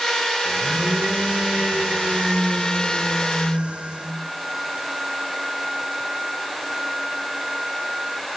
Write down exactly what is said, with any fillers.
(no speech)